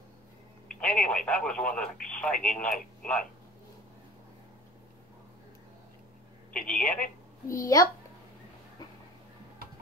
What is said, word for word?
Anyway, that was one exciting night. night. Did you get it? Yep.